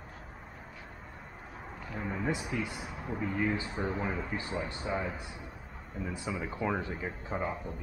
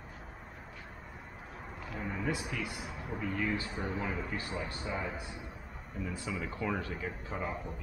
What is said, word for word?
And then this piece will be used for one of the fuselage sides, and then some of the corners that get cut off will be